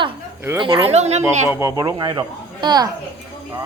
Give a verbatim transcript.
เออบ่ลงบ่บ่บ่ลงไงดอกเออ